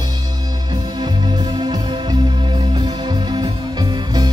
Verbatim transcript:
(no speech)